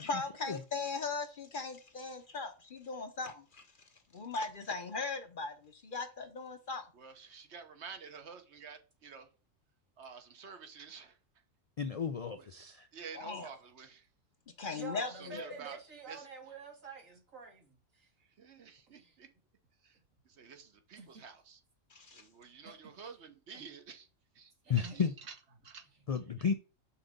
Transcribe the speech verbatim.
Trump can't stand her. She can't stand Trump. She doing something. We might just ain't heard about it, but she out there doing something. Well, she got reminded her husband got, you know, uh, some services. In the Uber office. Yeah, in the oh. Uber office. With, you can't you know, never do that. That shit on that website is crazy. You say this is the people's house. Well, you know your husband did. But the people.